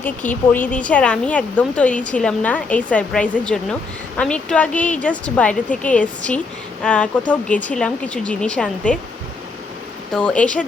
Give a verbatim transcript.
কি পরিয়ে দিয়েছে আর আমি একদম তৈরি ছিলাম না এই সারপ্রাইজের জন্য। আমি একটু আগেই জাস্ট বাইরে থেকে এসছি, কোথাও গেছিলাম কিছু জিনিস আনতে, তো এসে